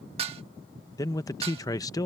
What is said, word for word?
Then with the tea tray still